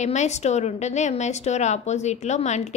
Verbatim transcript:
MI store ఉంటుంది. MI store ఆపోజిట్లో multi